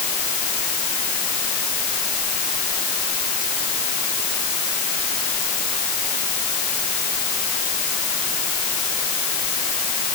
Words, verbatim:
(no speech)